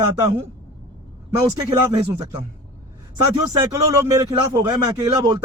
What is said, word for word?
आता हूं, मैं उसके खिलाफ नहीं सुन सकता हूं। साथियों, सैकड़ों लोग मेरे खिलाफ हो गए, मैं अकेला बोलता